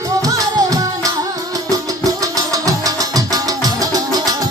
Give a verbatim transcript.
(no speech)